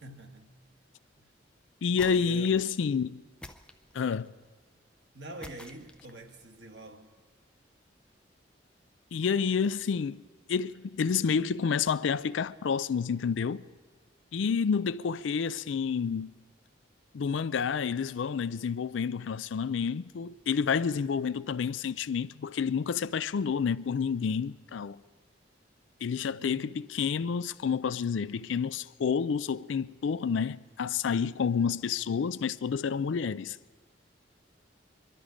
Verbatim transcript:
E aí, assim. ah, Não, e aí, como é que se desenrola? e aí, assim. ele- eles meio que começam até a ficar próximos, entendeu? E no decorrer, assim, do mangá, eles vão, né, desenvolvendo um relacionamento. Ele vai desenvolvendo também um sentimento, porque ele nunca se apaixonou, né, por ninguém e tal. Ele já teve pequenos, como eu posso dizer, pequenos rolos ou tentou, né, a sair com algumas pessoas, mas todas eram mulheres.